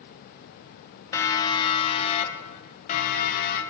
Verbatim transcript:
(no speech)